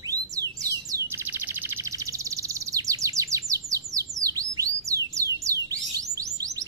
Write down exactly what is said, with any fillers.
(no speech)